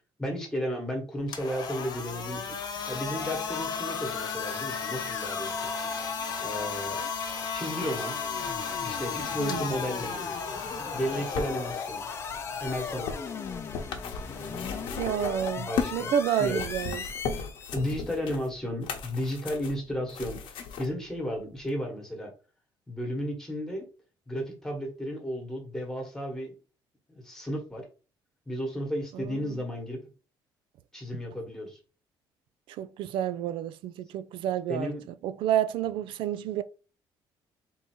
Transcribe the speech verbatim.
Ben hiç gelemem. Ben kurumsal hayata bile güvendiğim için. Ya bizim derslerin içinde koşu mesela. Nasıl idare etsin? Ee, çizgi roman, işte üç boyutlu modeller, geleneksel animasyon, M L Tower. Ne kadar güzel. Dijital animasyon, dijital illüstrasyon. Bizim şey var, şey var mesela. Bölümün içinde grafik tabletlerin olduğu devasa bir sınıf var. Biz o sınıfa istediğimiz Aa. zaman girip çizim yapabiliyoruz. Çok güzel bu arada. Sizce çok güzel bir Benim, artı. Okul hayatında bu senin için bir